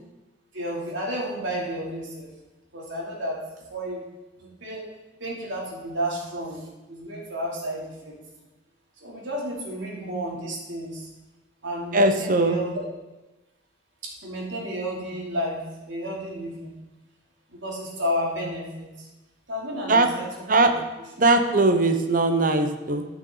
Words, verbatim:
Velvin. I don't even buy Velvin sef because I know that for you to pain painkiller to be that strong is going to have side effects. So we just need to read more on these things and Yes, maintain a so healthy to maintain a healthy life, a healthy living because it's to our benefit. It has been an that insightful that conversation. that clove is not nice though.